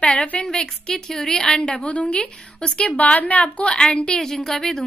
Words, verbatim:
Paraffin wax की theory and demo दूंगी। उसके बाद मैं आपको एंटी एजिंग का भी दूंगी।